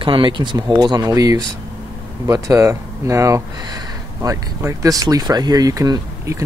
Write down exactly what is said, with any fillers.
kind of making some holes on the leaves, but uh, now like like this leaf right here, you can you can